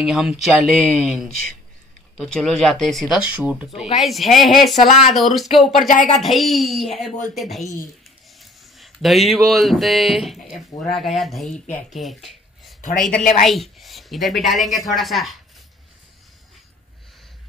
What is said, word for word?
हम चैलेंज। तो चलो जाते हैं सीधा शूट पे। गाइस है है सलाद और उसके ऊपर जाएगा दही। है बोलते दही दही बोलते पूरा गया दही पैकेट। थोड़ा इधर ले भाई, इधर भी डालेंगे थोड़ा सा।